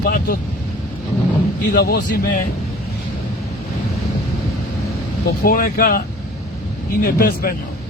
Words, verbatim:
pato i da vozi me po poleka im je bezbedno.